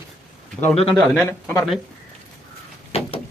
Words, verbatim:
Sound വെക്കണ്ട് അതിനെ ഞാൻ പറഞ്ഞേ.